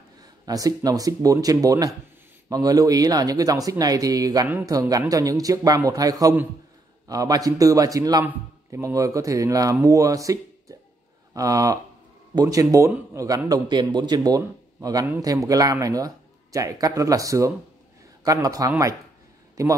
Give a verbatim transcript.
à, xích là một xích bốn trên bốn này. Mọi người lưu ý là những cái dòng xích này thì gắn thường gắn cho những chiếc ba một hai không, à, ba chín tư, ba chín lăm thì mọi người có thể là mua xích à, bốn trên bốn gắn đồng tiền bốn trên bốn và gắn thêm một cái lam này nữa, chạy cắt rất là sướng, cắt nó thoáng mạch. Thì mọi